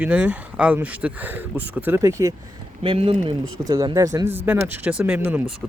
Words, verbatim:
Yine almıştık bu scooter'ı. Peki memnun muyum bu scooter'dan derseniz ben açıkçası memnunum bu scooter'dan.